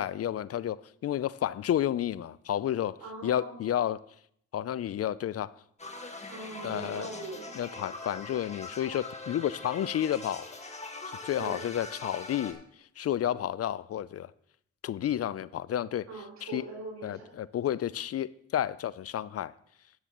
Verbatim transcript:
要不然他就因为一个反作用力嘛，跑步的时候也要也要跑上去也要对他，呃，那反反作用力。所以说，如果长期的跑，最好是在草地、塑胶跑道或者土地上面跑，这样对膝呃呃不会对膝盖造成伤害。